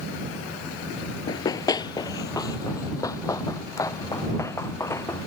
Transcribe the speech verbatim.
(no speech)